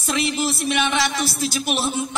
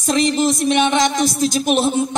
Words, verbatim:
seribu sembilan ratus tujuh puluh empat